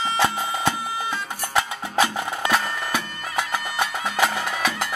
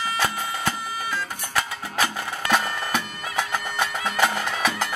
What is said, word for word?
(no speech)